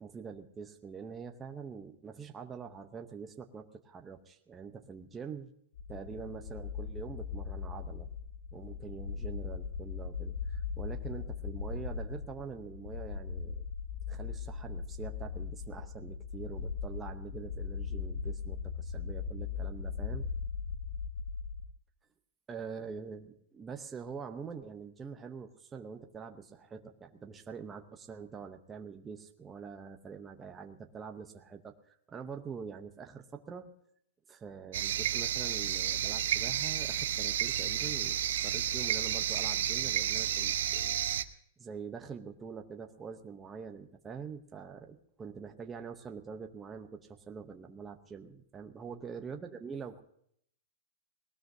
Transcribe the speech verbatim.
مفيدة للجسم، لأن هي فعلا مفيش عضلة حرفيا في جسمك ما بتتحركش. يعني أنت في الجيم تقريبا مثلا كل يوم بتمرن عضلة، وممكن يوم جنرال كله وكده. ولكن أنت في المية ده غير طبعا إن المية يعني بتخلي الصحة النفسية بتاعت الجسم أحسن بكتير، وبتطلع النيجاتيف إنرجي من الجسم والطاقة السلبية كل الكلام ده، فاهم؟ أه بس هو عموما يعني الجيم حلو، خصوصا لو انت بتلعب لصحتك. يعني انت مش فارق معاك اصلا انت ولا بتعمل جسم ولا فارق معاك اي حاجه، انت بتلعب لصحتك. انا برضو يعني في اخر فتره، في لما كنت مثلا بلعب سباحه اخر سنتين تقريبا، اضطريت فيهم ان انا برضو العب جيم، لان انا كنت زي داخل بطوله كده في وزن معين، انت فاهم؟ فكنت محتاج يعني اوصل لتارجت معين، ما كنتش اوصل له غير لما العب جيم، فاهم؟ هو ج- رياضه جميله.